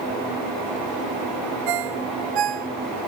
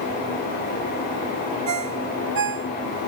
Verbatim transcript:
(no speech)